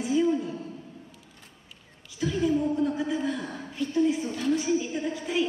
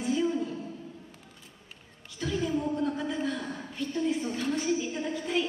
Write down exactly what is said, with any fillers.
同じように一人でも多くの方がフィットネスを楽しんでいただきたい。